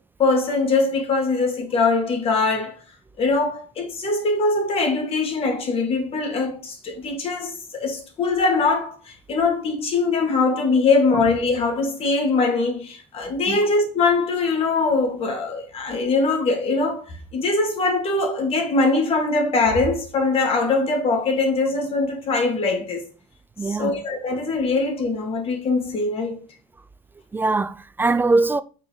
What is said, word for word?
person just because he's a security guard. You know, it's just because of the education. Actually, people, uh, st- teachers, uh, schools are not, you know, teaching them how to behave morally, how to save money. Uh, they just want to, you know, uh, you know get, you know they just want to get money from their parents, from the out of their pocket, and just, just want to thrive like this. So Yeah. yeah, that is a reality now, what we can say, right? Yeah, and also